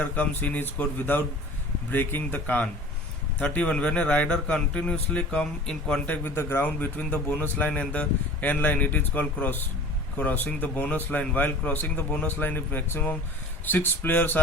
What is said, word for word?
comes in his court without breaking the can. thirty-one. When a rider continuously come in contact with the ground between the bonus line and the end line, it is called cross crossing the bonus line. While crossing the bonus line, if maximum six players are